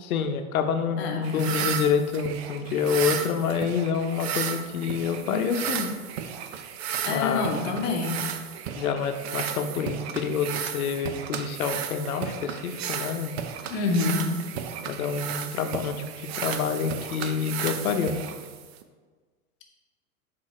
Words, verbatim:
Sim, acaba não É. não dormindo direito um dia ou outro, mas é uma coisa que eu faria sim. É, não, Mas também. já não é mais tão peri- perigoso ser policial penal específico, né? Uhum. Mas é um, traba- um tipo de trabalho que, que eu faria.